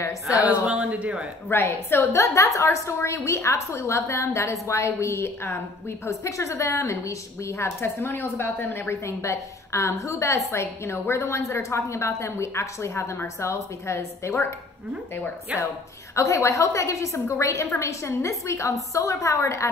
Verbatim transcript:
So I was willing to do it. Right. So th that's our story. We absolutely love them. That is why we um, we post pictures of them, and we sh we have testimonials about them and everything. But um, who best? Like, you know, we're the ones that are talking about them. We actually have them ourselves because they work. Mm-hmm. They work. Yep. So okay. Well, I hope that gives you some great information this week on solar powered